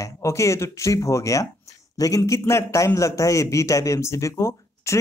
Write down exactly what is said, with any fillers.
okay, ये तो trip हो गया, लेकिन कितना टाइम लगता है ये बी टाइप एमसीक्यू को